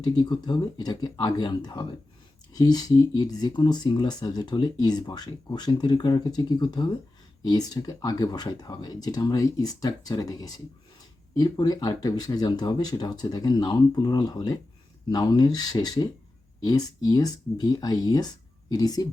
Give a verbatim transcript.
এটা কী করতে হবে, এটাকে আগে আনতে হবে। হি সি ইট যে কোনো সিঙ্গুলার সাবজেক্ট হলে ইজ বসে। কোশ্চেন তৈরি করার ক্ষেত্রে কী করতে হবে, এই ইজটাকে আগে বসাইতে হবে, যেটা আমরা এই স্ট্রাকচারে দেখেছি। এরপরে আরেকটা বিষয় জানতে হবে, সেটা হচ্ছে দেখেন নাউন প্লুরাল হলে নাউনের শেষে এস ইএস ভিআইএস ইডিসি